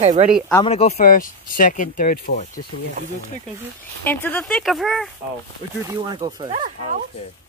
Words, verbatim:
Okay, ready? I'm gonna go first, second, third, fourth. Just so we have. Into the thick of her. Into the thick of her. Oh. Or do you want to go first? Oh, okay.